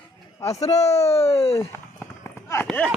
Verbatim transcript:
আসরে